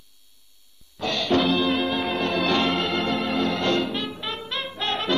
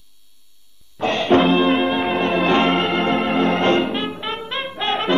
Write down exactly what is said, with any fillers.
(no speech)